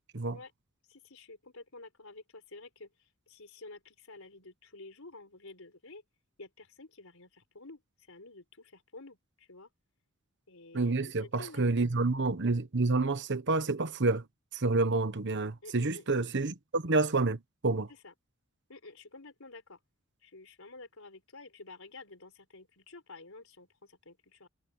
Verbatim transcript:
tu vois. Ouais, si, si, je suis complètement d'accord avec toi. C'est vrai que si, si on applique ça à la vie de tous les jours, en vrai de vrai, il n'y a personne qui va rien faire pour nous. C'est à nous de tout faire pour nous, tu vois. Oui, Et bien sûr, parce que honnêtement, l'isolement, l'is- l'isolement, c'est pas, c'est pas fuir, fuir le monde ou bien, mm, c'est mm, mm, juste, euh, c'est juste revenir à soi-même, pour moi. c'est ça. Mm, mm, je suis complètement d'accord. Je, suis je suis vraiment d'accord avec toi. Et puis, bah, regarde, dans certaines cultures, par exemple, si on prend certaines cultures